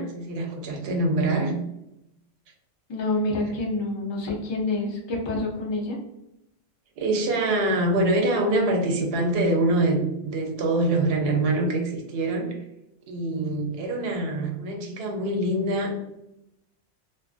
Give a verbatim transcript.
No sé si la escuchaste nombrar. No, mira que no, no sé quién es, qué pasó con ella. Ella, bueno, era una participante de uno de, de todos los Gran Hermanos que existieron y era una, una chica muy linda,